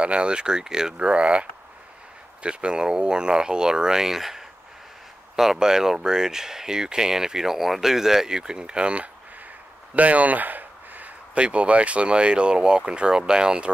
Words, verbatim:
Right now this creek is dry. Just been a little warm, not a whole lot of rain. Not a bad little bridge. You can, if you don't want to do that, you can come down. People have actually made a little walking trail down through